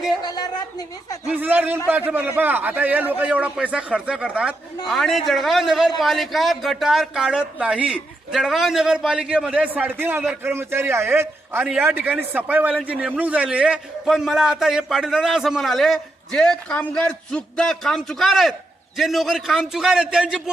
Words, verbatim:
वीस हजार देऊन प्लास्टर भरलं. बघा आता हे लोक एवढा पैसा खर्च करतात आणि जळगाव नगरपालिका गटार काढत नाही. जळगाव नगरपालिकेमध्ये साडेतीन हजार कर्मचारी आहेत आणि या ठिकाणी सफाईवाल्यांची नेमणूक झाली आहे. पण मला आता हे पाटील दादा असं म्हणाले, जे कामगार चुकता काम चुकार आहेत, जे नोकरी काम चुकार आहेत त्यांची